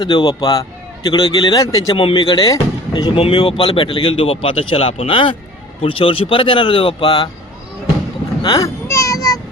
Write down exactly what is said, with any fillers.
देव बाप्पा तिकडे गेले ना त्यांच्या मम्मीकडे, त्यांच्या मम्मी पप्पाला भेटायला गेलो देव बाप्पा. आता चला आपण हा पुढच्या वर्षी परत येणार देव बाप्पा हा.